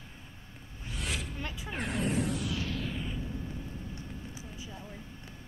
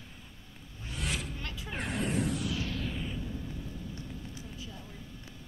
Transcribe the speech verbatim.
I might turn the video on. Go in shower.